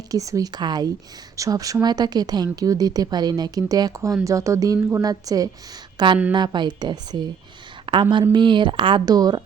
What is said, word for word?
কিছুই খাই, সব সময় তাকে থ্যাংক ইউ দিতে পারি না, কিন্তু এখন যত দিন গোনাচ্ছে কান্না পাইতেছে। আমার মেয়ের আদর